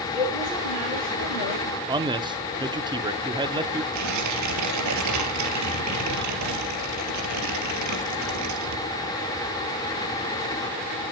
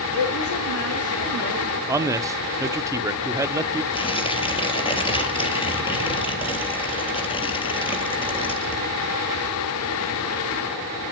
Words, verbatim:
On this, Mister T-Brick, who had left you...